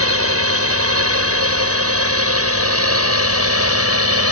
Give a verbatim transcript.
(no speech)